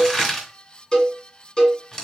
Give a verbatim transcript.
(no speech)